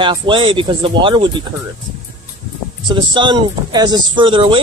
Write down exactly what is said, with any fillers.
halfway because the water would be curved. So the sun, as it's further away